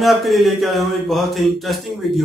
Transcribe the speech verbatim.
मैं आपके लिए लेके आया हूँ एक बहुत ही इंटरेस्टिंग वीडियो।